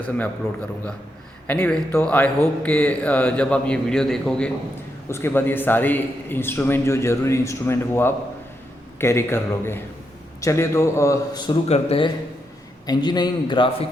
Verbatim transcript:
से मैं अपलोड करूँगा। एनीवे anyway, तो आई होप कि जब आप ये वीडियो देखोगे उसके बाद ये सारी इंस्ट्रूमेंट जो ज़रूरी इंस्ट्रूमेंट वो आप कैरी कर लोगे। चलिए तो शुरू करते हैं इंजीनियरिंग ग्राफिक